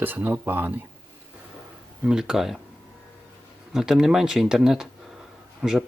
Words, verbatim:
та сигнал поганий. Мількає. Але тим не менше інтернет вже